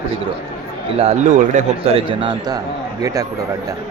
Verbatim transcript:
ಬಿಟ್ಟಿದ್ರು ಇಲ್ಲ ಅಲ್ಲೂ ಒಳಗಡೆ ಹೋಗ್ತಾರೆ ಜನ ಅಂತ ಗೇಟ್ ಹಾಕ್ಬಿಡೋರು ಅಡ್ಡ.